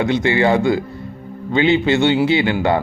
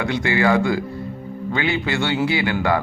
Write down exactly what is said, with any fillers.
பதில் தெரியாது. விழி பெதுங்கி நின்றான்.